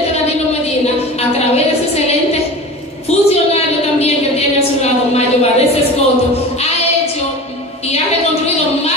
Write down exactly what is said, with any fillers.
Danilo Medina, a través de ese excelente funcionario también que tiene a su lado, Mario Varese Escoto, ha hecho y ha reconstruido más